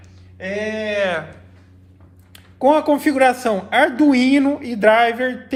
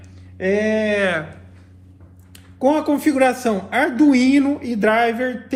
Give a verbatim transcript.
É, com a configuração Arduino e driver